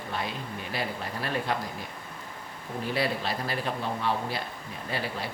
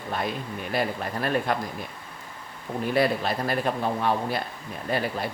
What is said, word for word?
ไหลเนี่ยแร่เหล็กไหลทั้งนั้นเลยครับเนี่ยเนี่ยพวกนี้แร่เหล็กไหลทั้งนั้นเลยครับเงาเงาพวกเนี้ยเนี่ยแร่เหล็กไหล